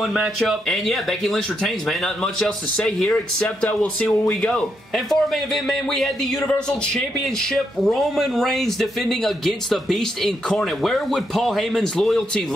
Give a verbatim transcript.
matchup. And yeah, Becky Lynch retains, man. Not much else to say here, except uh, we'll see where we go. And for our main event, man, we had the Universal Championship. Roman Reigns defending against the Beast Incarnate. Where would Paul Heyman's loyalty lie?